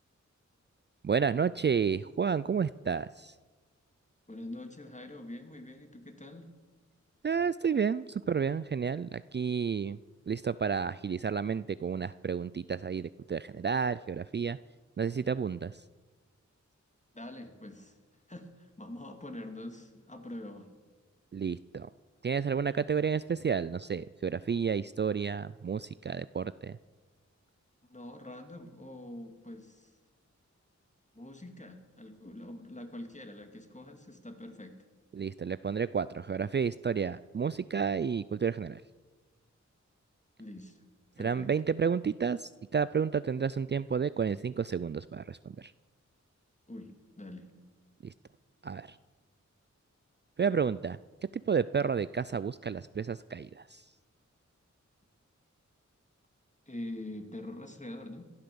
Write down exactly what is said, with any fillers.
Buenas noches, Juan, ¿cómo estás? Buenas noches, Jairo. Bien, muy bien. ¿Y tú qué tal? Ah, estoy bien, súper bien, genial. Aquí listo para agilizar la mente con unas preguntitas ahí de cultura general, geografía. No sé si te apuntas. Dale, pues vamos a ponernos a prueba. Listo. ¿Tienes alguna categoría en especial? No sé, geografía, historia, música, deporte. No, random o pues música, algo- la, la cualquiera, la que escojas está perfecto. Listo, le pondré cuatro. Geografía, historia, música y cultura general. Listo, Serán perfecto. veinte preguntitas y cada pregunta tendrás un tiempo de cuarenta y cinco segundos para responder. Uy, dale. Listo. A ver. Primera pregunta. ¿Qué tipo de perro de caza busca las presas caídas? Eh, perro rastreador, ¿no?